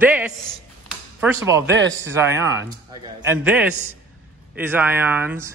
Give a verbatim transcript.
This, first of all, this is Ion. Hi, guys. And this is Ion's